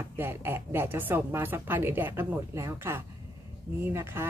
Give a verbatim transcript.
แดดแดดจะส่งมาสักพักเดี๋ยวแดดก็หมดแล้วค่ะนี่นะคะ